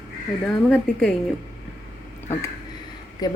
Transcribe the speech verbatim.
ബദാം കത്തിക്കഴിഞ്ഞു. ഓക്കെ.